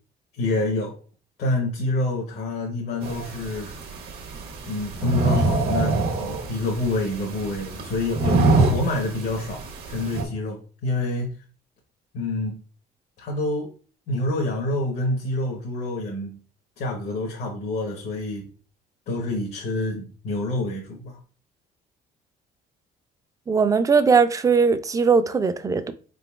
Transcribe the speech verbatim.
也有，但鸡肉它一般都是，嗯，分不到那一个部位一个部位的，所以有有时候我买的比较少，针对鸡肉，因为嗯，它都牛肉、羊肉跟鸡肉、猪肉也价格都差不多的，所以都是以吃牛肉为主吧。我们这边儿吃鸡肉特别特别多。